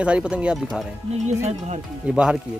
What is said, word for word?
सारी पतंग आप दिखा रहे हैं? नहीं, ये शायद बाहर की, ये बाहर की है।